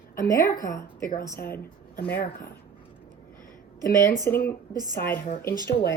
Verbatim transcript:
"America," the girl said. "America." The man sitting beside her inched away